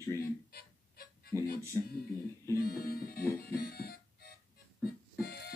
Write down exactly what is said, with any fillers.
dream when what sounded like hammering woke me.